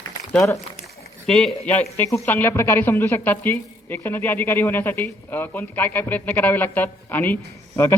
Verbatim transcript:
तर ते या ते खूप चांगल्या प्रकारे समजू शकतात की एक सनदी अधिकारी होण्यासाठी कोणते काय काय प्रयत्न करावे लागतात आणि